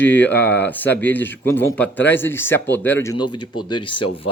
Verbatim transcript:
E, ah, sabe, eles, quando vão para trás, eles se apoderam de novo de poderes selvagens.